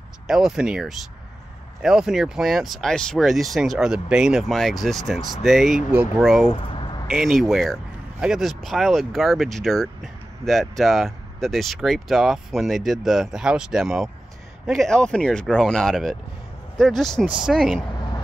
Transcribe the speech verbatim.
Elephant ears. Elephant ear plants, I swear, these things are the bane of my existence. They will grow anywhere. I got this pile of garbage dirt that uh, that they scraped off when they did the, the house demo. I got elephant ears growing out of it. They're just insane.